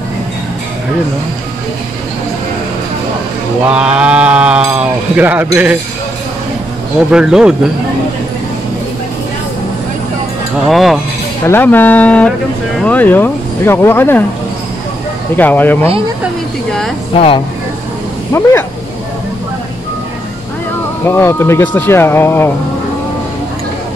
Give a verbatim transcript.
Ayun, no? Wow! Grabe! Overload. Oo. Salamat! Oy, oh. Ikaw, kuha ka na. Ikaw, ayaw mo? Ayaw niya tumitigas? Oo. Mamaya. Ay, oo. Oo, tumigas na siya. Oo.